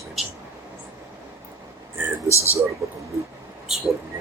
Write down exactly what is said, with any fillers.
attention. And this is uh, the book of Luke twenty-one.